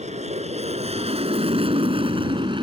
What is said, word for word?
(no speech)